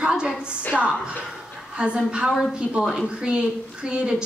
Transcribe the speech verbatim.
Project STOP has empowered people and create, created